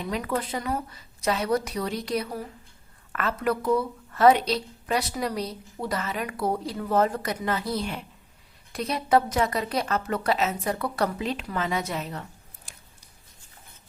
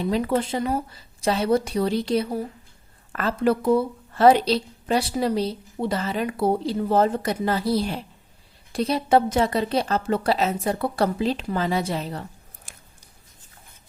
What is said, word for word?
Assignment question हो चाहे वो थ्योरी के हों, आप लोग को हर एक प्रश्न में उदाहरण को इन्वॉल्व करना ही है, ठीक है, तब जा कर के आप लोग का आंसर को कंप्लीट माना जाएगा।